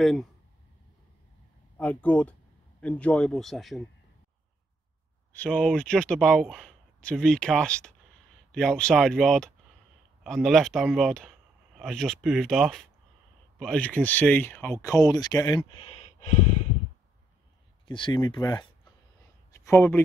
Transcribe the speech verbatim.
been a good, enjoyable session. So I was just about to recast the outside rod, and the left hand rod has just moved off, but as you can see how cold it's getting, you can see my breath. It's probably